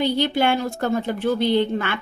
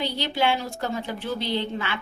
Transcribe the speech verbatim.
ये प्लान उसका मतलब जो भी एक मैप